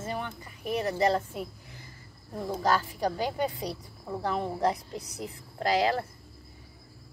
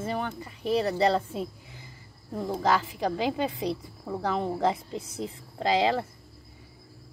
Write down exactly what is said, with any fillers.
Fazer uma carreira dela assim, um lugar fica bem perfeito. Alugar um lugar específico para ela.